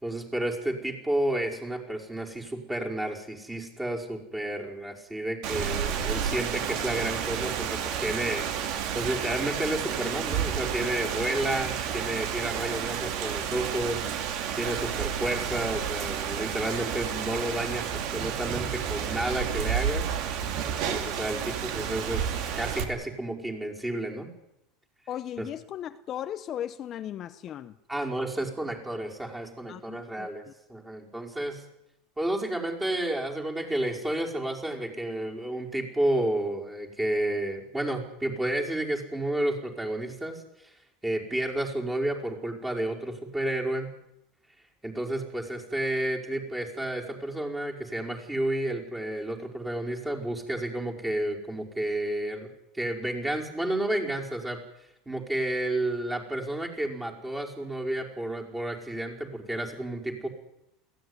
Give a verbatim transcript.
Entonces, pero este tipo es una persona así súper narcisista, súper así de que él siente que es la gran cosa porque pues tiene, pues literalmente él es Superman, ¿no? O sea, tiene, vuela, tiene, tira rayos láser con los ojos, tiene super fuerza, o sea, literalmente no lo daña absolutamente con nada que le haga. O sea, el tipo pues es, es casi, casi como que invencible, ¿no? Oye, ¿y es con actores o es una animación? Ah, no, eso es con actores, ajá, es con actores ah, reales. Ajá. Entonces, pues básicamente, haz de cuenta que la historia se basa en de que un tipo eh, que, bueno, que podría decir que es como uno de los protagonistas, eh, pierda a su novia por culpa de otro superhéroe. Entonces, pues este trip, esta, esta persona que se llama Huey, el, el otro protagonista, busca así como que, como que, que venganza, bueno, no venganza, o sea, como que el- la persona que mató a su novia por, por accidente, porque era así como un tipo